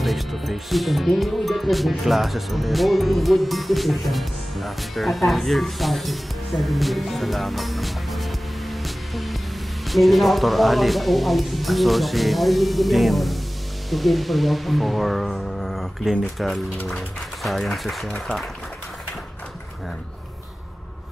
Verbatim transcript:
face-to-face classes ulit after two years. Salamat naman. Si Doctor Alip, Associate Dean for Clinical Sciences yata. Yan.